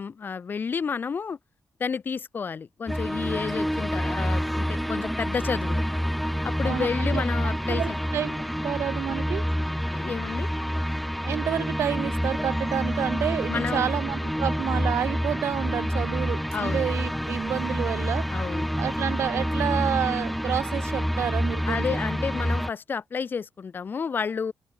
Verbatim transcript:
ఆహ్, వెళ్ళి మనము దాన్ని తీసుకోవాలి. కొంచెం ఈ ఏజ్ వచ్చిన త ఆహ్, అంటే కొంచెం పెద్ద చదువులు. అప్పుడు వెళ్ళి మనం అప్లై చే ఎంత టైం ఇస్తారది మనకి? ఏమండి? ఎంతవరకు టైం ఇస్తారు కట్టడానికి? అంటే ఇప్పుడు మనం చాలా మంది పాపం అలా ఆగిపోతా ఉంటారు చదువులు. అంటే అవును. ఈ ఈ ఇబ్బందుల వల్ల. అవును. అట్లాంట ఎట్లా ప్రాసెస్ చెప్తారా మీరు అదే కొంచెం? అంటే మనం ఫస్ట్ అప్లై చేసుకుంటాము. వాళ్ళు